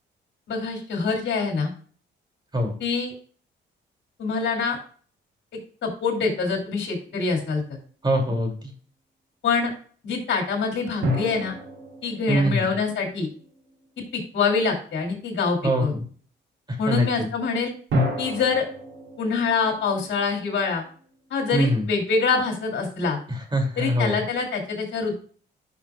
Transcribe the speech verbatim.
बघा शहर जे आहे ना, हो. ती तुम्हाला ना एक सपोर्ट देतं जर तुम्ही शेतकरी असाल तर. हो, हो. अगदी. पण जी ताटामधली भाकरी आहे ना, ती हं, घेणं हं. मिळवण्यासाठी ती पिकवावी लागते आणि ती गाव हो, पिकवतं. हो. म्हणून मी नक्कीच. असं म्हणेल, की जर उन्हाळा, पावसाळा, हिवाळा हा हं, जरी हं. वेगवेगळा भासत असला, तरी त्याला, हो. त्याला त्याच्या, त्याच्या ऋतू